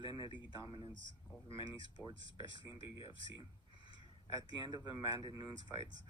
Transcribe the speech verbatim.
masculinity dominance over many sports, especially in the U F C. At the end of Amanda Nunes' fights,